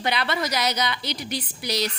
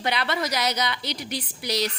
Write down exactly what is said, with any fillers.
बराबर हो जाएगा इट डिस्प्लेस